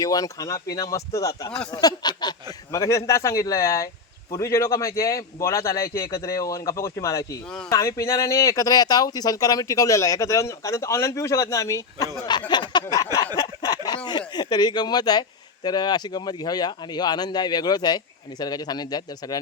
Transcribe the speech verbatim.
जेवण खाना पिना मस्त जाता. मग त्यांनी सांगितलंय आहे पूर्वीचे लोक माहितीये बोला चालायचे एकत्र येऊन गप्पा गोष्टी मारायची. आम्ही पिणाऱ्याने एकत्र येत आहोत ती संस्कार आम्ही टिकवलेला आहे एकत्र येऊन कारण ऑनलाईन पिऊ शकत ना आम्ही. तर ही गंमत आहे. तर अशी गंमत घेऊया आणि हा आनंद आहे वेगळंच आहे आणि निसर्गाच्या सानिध्यात. तर सगळ्यांनी